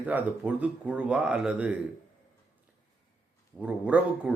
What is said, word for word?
அது பொதுக்குழுவா அல்லது ஒரு உறவு குழு